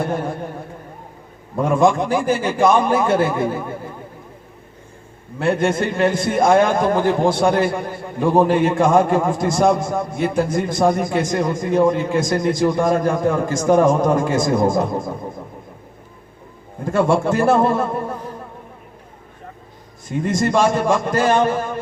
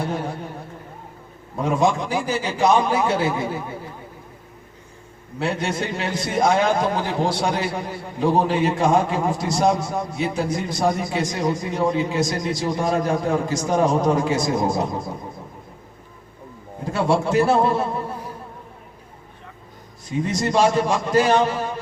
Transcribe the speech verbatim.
मगर वक्त नहीं देंगे, काम नहीं करेंगे। मैं जैसे ही मेलसी आया तो मुझे बहुत सारे लोगों ने ये कहा कि मुफ्ती साहब ये तंजीम साजी कैसे होती है और ये कैसे नीचे उतारा जाता है और किस तरह होता है और कैसे होगा। मैंने कहा वक्त देना होगा, सीधी सी बात है, वक्त दें आप।